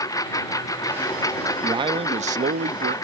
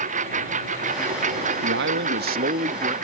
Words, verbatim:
The island is slowly drifting.